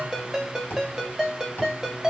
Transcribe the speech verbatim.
(no speech)